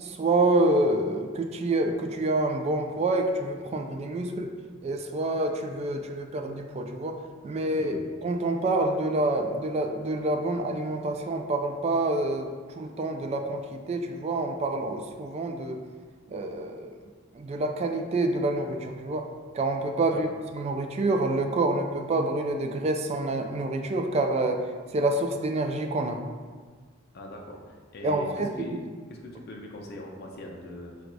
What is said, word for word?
Soit euh, que tu, es- que tu as un bon poids et que tu veux prendre des muscles, et soit tu veux, tu veux perdre du poids, tu vois. Mais quand on parle de la, de la, de la bonne alimentation, on ne parle pas euh, tout le temps de la quantité, tu vois, on parle souvent de, euh, de la qualité de la nourriture, tu vois. Car on ne peut pas brûler sans nourriture, le corps ne peut pas brûler de graisse sans na- nourriture, car euh, c'est la source d'énergie qu'on a. Ah, d'accord. Et en Et qu'est-ce fait, que, qu'est-ce que tu peux lui conseiller aux patients de